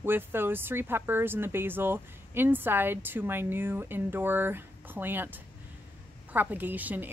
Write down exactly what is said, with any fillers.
with those three peppers and the basil inside to my new indoor plant propagation area.